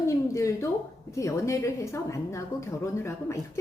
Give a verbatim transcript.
님들도 이렇게 연애를 해서 만나고 결혼을 하고 막 이렇게